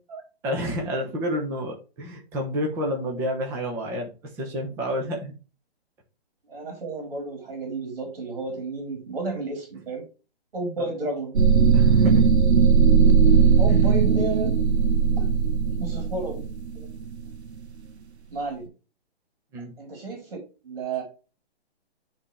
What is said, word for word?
انا فاكر انه كان بيقوى لما بيعمل حاجة معينة، بس مش هينفع اقولها. انا فاهم برضه الحاجه دي بالظبط، اللي هو تنين وضع من الاسم، فاهم؟ اوبا دراجون. اوبا ده مصفره. ما علينا. مم. انت شايف ال-